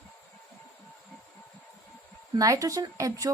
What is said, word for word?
Nitrogen absorbed